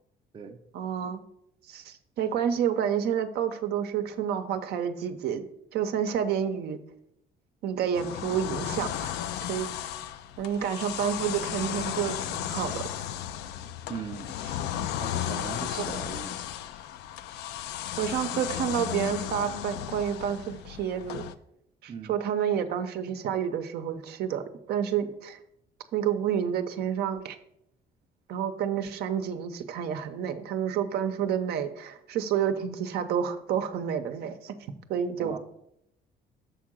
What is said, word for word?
对，啊，没关系，我感觉现在到处都是春暖花开的季节，就算下点雨，应该也不影响，可以，能赶上班夫就看天就挺好的了。嗯，反正是是的。可以。我上次看到别人发班关于班夫的帖子，说嗯，他们也当时是下雨的时候去的，但是那个乌云在天上，然后跟着山景一起看也很美。他们说班夫的美是所有天气下都都很美的美，所以是吧？就